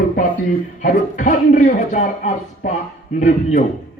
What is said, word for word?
party haduk kan rio hajar arspa nripnyo